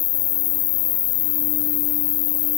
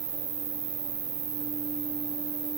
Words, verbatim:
(no speech)